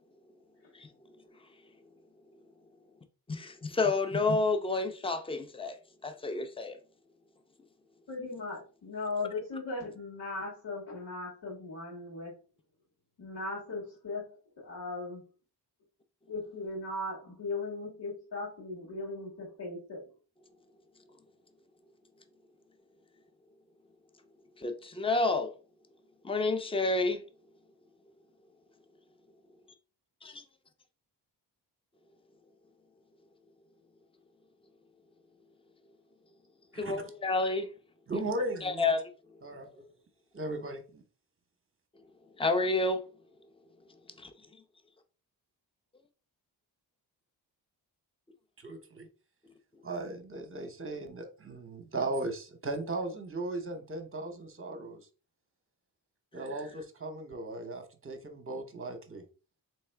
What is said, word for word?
So no going shopping today. That's what you're saying. Pretty much. No, this is a massive, massive one with massive shifts of if you're not dealing with your stuff, you really need to face it. Good to know. Morning, Sherry. Good morning, Allie. Good morning. Good morning, Dan. All right, everybody. How are you? Truthfully, uh, they, they say in the Taoist, ten thousand joys and ten thousand sorrows. They'll all just come and go. I have to take them both lightly.